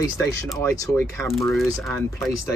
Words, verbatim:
PlayStation iToy cameras and PlayStation